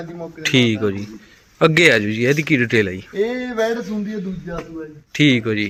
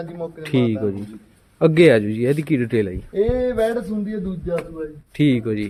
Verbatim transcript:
ਦੀ ਮੌਕੇ ਠੀਕ ਹੋ ਜੀ। ਅੱਗੇ ਆ ਜੂ ਜੀ, ਇਹਦੀ ਕੀ ਡਿਟੇਲ ਹੈ ਜੀ? ਇਹ ਵੈਡ ਸੁੰਦੀ ਹੈ ਦੂਜਾ ਸੂਆ ਜੀ। ਠੀਕ ਹੋ ਜੀ।